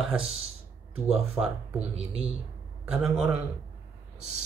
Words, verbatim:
bahas dua parfum ini, kadang orang